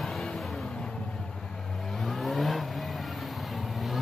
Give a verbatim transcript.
(no speech)